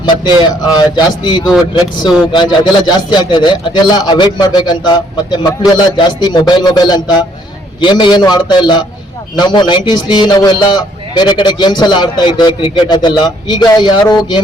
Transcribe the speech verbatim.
ಮತ್ತೆ ಜಾಸ್ತಿ ಇದು ಡ್ರಗ್ಸ್ ಗಾಂಜಾ ಅದೆಲ್ಲ ಜಾಸ್ತಿ ಆಗ್ತಾ ಇದೆ. ಅದೆಲ್ಲ ಅವಾಯ್ಡ್ ಮಾಡ್ಬೇಕಂತ. ಮತ್ತೆ ಮಕ್ಕಳು ಎಲ್ಲ ಜಾಸ್ತಿ ಮೊಬೈಲ್ ಮೊಬೈಲ್ ಅಂತ ಗೇಮೇ ಏನು ಆಡ್ತಾ ಇಲ್ಲ. ನಾವು ನೈಂಟೀಸ್ಲಿ ನಾವು ಎಲ್ಲ ಬೇರೆ ಕಡೆ ಗೇಮ್ಸ್ ಎಲ್ಲ ಆಡ್ತಾ ಇದ್ದೆ, ಕ್ರಿಕೆಟ್ ಅದೆಲ್ಲ. ಈಗ ಯಾರು ಗೇಮ್